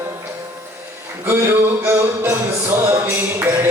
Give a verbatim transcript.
Guru Gautam Swami